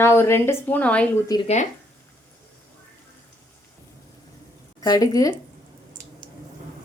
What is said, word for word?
நான் ஒரு ரெண்டு ஸ்பூன் ஆயில் ஊற்றிருக்கேன். கடுகு,